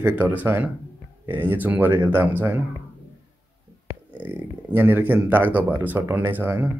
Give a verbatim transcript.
इफेक्टहरु छ हैन यो जुम गरेर हेर्दा हुन्छ हैन यहाँनिर के दाग दबाहरु छ टन्नै छ हैन